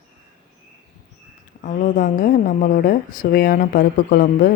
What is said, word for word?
அவ்வளோதாங்க, நம்மளோட சுவையான பருப்பு குழம்பு